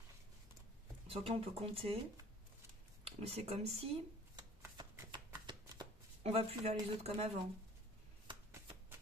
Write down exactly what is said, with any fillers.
sur qui on peut compter. Mais c'est comme si on va plus vers les autres comme avant.